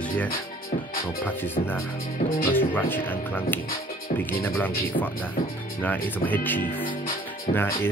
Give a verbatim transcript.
Yeah, no patches in that. That's ratchet and clanky. Piggy in a blanket, fuck that. Nah, it's some head chief. Nah, it's